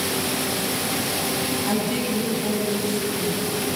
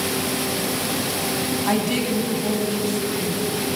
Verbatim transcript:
I dig into